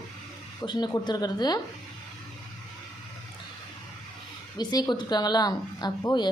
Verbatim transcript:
கொஷினில் கொடுத்துருக்கிறது விசை கொடுத்துருக்காங்களா, அப்போது